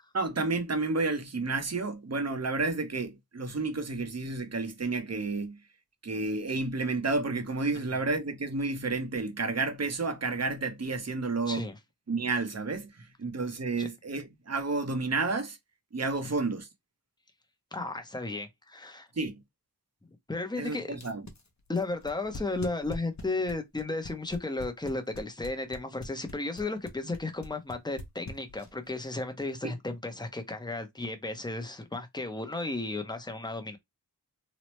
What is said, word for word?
No, también, también voy al gimnasio. Bueno, la verdad es de que los únicos ejercicios de calistenia que, que he implementado, porque como dices, la verdad es de que es muy diferente el cargar peso a cargarte a ti haciéndolo Sí, genial, ¿sabes? sí. Entonces, eh, hago dominadas y hago fondos. Ah, está bien. Sí, Pero fíjate eso es que pesado. la verdad, o sea, la, la gente tiende a decir mucho que lo que los de calistenia tienen más fuerza, sí, pero yo soy de los que piensa que es como es más de técnica, porque sinceramente he visto Sí, gente en pesas que carga diez veces más que uno y uno hace una dominación.